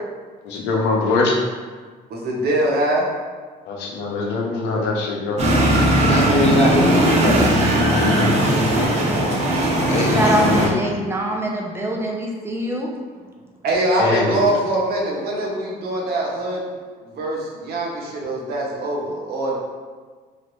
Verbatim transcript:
What's good, my boy? What's the deal, Al? That's another, you know how that shit goes. Shout out to Big Nom in the building. We see you. Hey, I've been going for a minute. When are we doing that hood versus Yami shit? Or that's over? Or